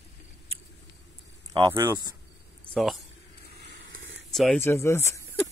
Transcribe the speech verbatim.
Afiyet olsun. Sağ ol. Çay içeceğiz.